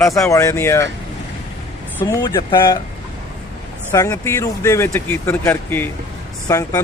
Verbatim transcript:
ਸਾਹ ਵਾਲਿਆਂ ਦੀਆਂ ਸਮੂਹ ਜੱਥਾ ਸੰਗਤੀ ਰੂਪ ਦੇ ਵਿੱਚ ਕੀਰਤਨ ਕਰਕੇ ਸੰਗਤਾਂ